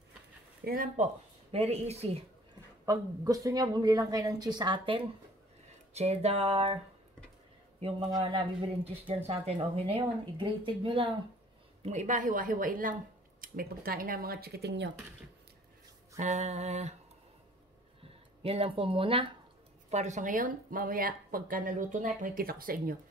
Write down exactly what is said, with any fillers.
Yan lang po. Very easy. Pag gusto nyo, bumili lang kayo ng cheese sa atin. Cheddar. Yung mga nabibiling cheese dyan sa atin, okay na yun. I-grated nyo lang. Yung iba, hiwa-hiwain lang. May pagkain na mga chikiting nyo. Ah, uh, yan lang po muna. Para sa ngayon, mamaya pagka naluto na, pakikita ko sa inyo.